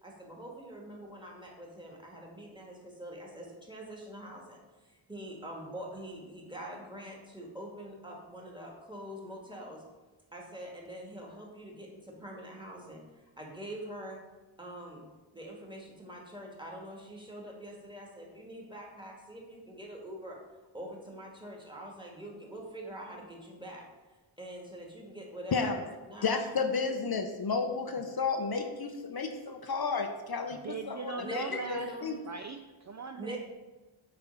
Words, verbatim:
I said, but hopefully you remember when I met with him, I had a meeting at his facility. I said, it's a transitional housing. He um bought, he he got a grant to open up one of the closed motels. I said, and then he'll help you to get into permanent housing. I gave her um the information to my church. I don't know if she showed up yesterday. I said, if you need backpacks, see if you can get an Uber over to my church. I was like, you we'll figure out how to get you back. And so that you can get whatever. Yeah, that's the business. Mobile consult. Make you make some cards, Kelly. Put some on the back. Right? Come on, Nick.